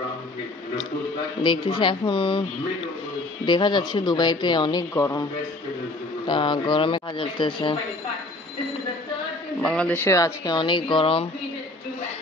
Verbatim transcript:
দেখতেছি এখন দেখা যাচ্ছে দুবাইতে অনেক গরম, তা গরমে কাজ চলতেছে। বাংলাদেশে আজকে অনেক গরম।